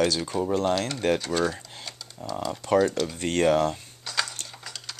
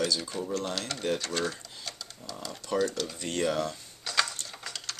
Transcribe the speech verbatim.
Cobra line that were uh, part of the uh,